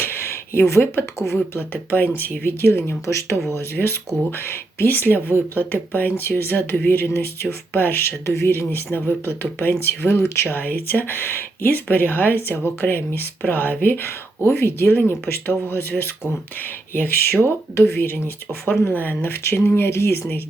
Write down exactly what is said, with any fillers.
І у випадку виплати пенсії відділенням поштового зв'язку після виплати пенсії за довіреністю вперше довіреність на виплату пенсії вилучається і зберігається в окремій справі у відділенні поштового зв'язку. Якщо довіреність оформлена на вчинення різних